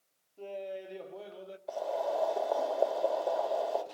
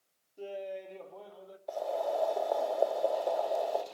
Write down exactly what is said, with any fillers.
Serio, bueno.